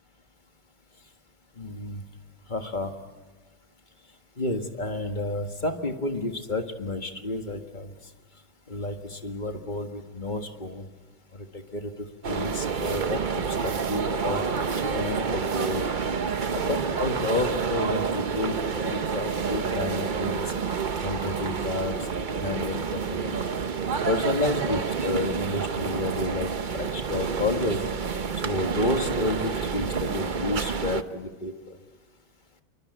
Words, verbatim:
Haha. Yes, and uh, some people give such mysterious items like a silver bowl with no spoon or a decorative piece uh, that keeps complete without change or gold. But I love uh, when people keep thoughtful handmaids, handwritten cards, and elaborate decorations. Personalized gifts uh, remain the story where they like price tag always. So those uh, gifts feels like a huge scrap in the paper.